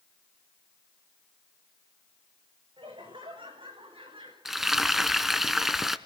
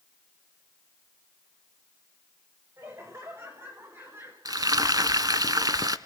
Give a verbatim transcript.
(no speech)